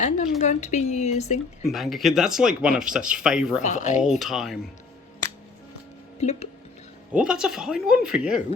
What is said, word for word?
And I'm going to be using... Manga Kid. That's like one of Seth's favourite of all time. Bloop. Oh, that's a fine one for you.